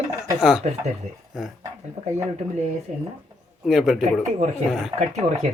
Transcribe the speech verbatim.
പുരട്ടരുത് ചിലപ്പോൾ കയ്യാൽ കിട്ടുമ്പോൾ ലേശം എണ്ണ ഇങ്ങനെ പുരട്ടി കൊടുക്കും കട്ടി കുറയ്ക്കരുത്